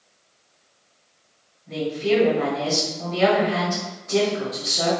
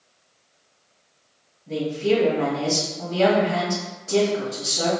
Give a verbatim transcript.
The inferior man is, on the other hand, difficult to serve